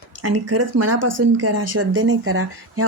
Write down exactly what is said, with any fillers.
आणि खरंच मनापासून करा, श्रद्धेने करा. ह्या